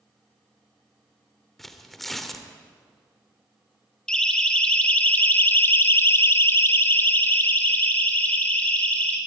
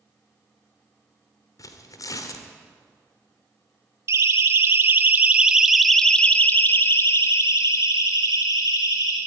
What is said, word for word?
(no speech)